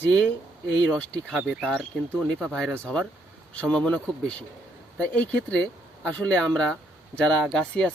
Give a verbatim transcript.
যে এই রসটি খাবে তার কিন্তু নিপা ভাইরাস হওয়ার সম্ভাবনা খুব বেশি। তাই এই ক্ষেত্রে আসলে আমরা যারা গাছিয়া